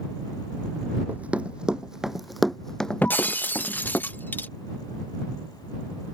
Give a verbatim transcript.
(no speech)